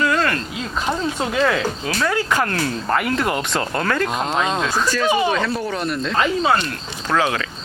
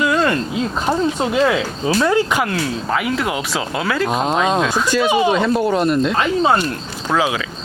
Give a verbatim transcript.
이 가슴 속에 아메리칸 마인드가 없어. 아메리칸 아, 마인드. 숙취해소도 햄버거로 하는데? 아이만 볼라 그래.